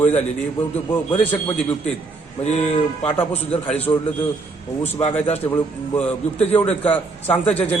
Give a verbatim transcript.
झालेली बरेचसे म्हणजे बिबटेत म्हणजे पाटापासून जर खाली सोडलं तर ऊस बागायचं असल्यामुळे बिबटे जेवढे आहेत का सांगता